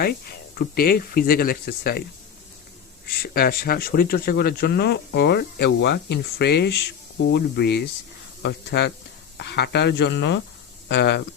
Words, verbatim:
to take physical exercise. শরীর চর্চা করার জন্য or a walk in fresh cool breeze অর্থাৎ হাঁটার জন্য